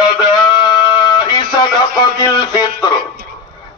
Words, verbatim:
أداء صدقة الفطر